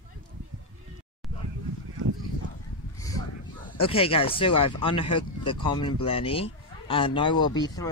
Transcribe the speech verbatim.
Okay guys, so I've unhooked the common blenny, and now we'll be throwing